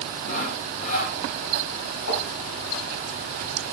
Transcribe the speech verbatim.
(no speech)